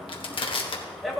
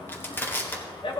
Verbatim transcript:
Evo